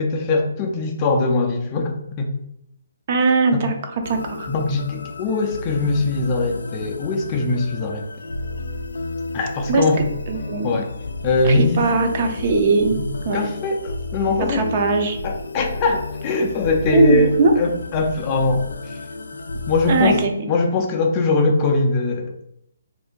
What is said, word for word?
Je vais te faire toute l'histoire de ma vie, tu vois. Ah, d'accord, d'accord. Donc, j'ai- où est-ce que je me suis arrêté? Où est-ce que je me suis arrêté? Parce Où est-ce que... qu'en... euh, Ouais. Euh, Prépa, café, ouais. café? Non, ça c'est- Rattrapage. ça, c'était Non? un, un peu avant. Moi, je Ah, pense, ok. moi, je pense que tu as toujours le Covid. euh,